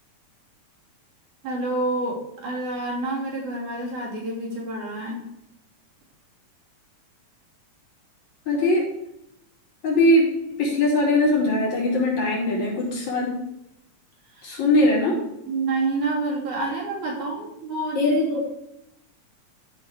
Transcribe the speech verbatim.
Hello. अरे यार ना मेरे घर वाले शादी के पीछे पड़ रहे हैं। अरे अभी पिछले साल ही उन्हें समझाया था कि तुम्हें टाइम देना है, कुछ साल सुन नहीं रहे ना। नहीं ना बिल्कुल, अरे मैं बताऊँ वो